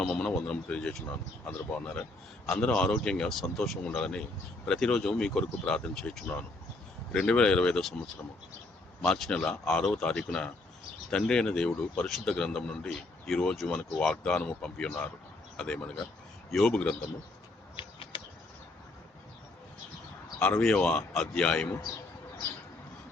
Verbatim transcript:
నామమున వందనములు తెలియజేస్తున్నాను. అందరూ బాగున్నారా? అందరూ ఆరోగ్యంగా సంతోషంగా ఉండాలని ప్రతిరోజు మీ కొరకు ప్రార్థన చేస్తున్నాను. రెండు వేల ఇరవై ఐదో సంవత్సరము మార్చి నెల ఆరవ తారీఖున తండ్రి అయిన దేవుడు పరిశుద్ధ గ్రంథం నుండి ఈరోజు మనకు వాగ్దానము పంపి ఉన్నారు. అదేమనగా యోబు గ్రంథము అరవయవ అధ్యాయము